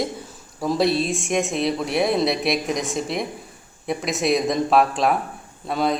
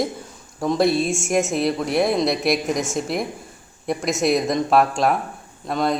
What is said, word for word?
ரொம்ப ஈஸியாக செய்யக்கூடிய இந்த கேக் ரெசிபி எப்படி செய்கிறதுன்னு பார்க்கலாம். நம்ம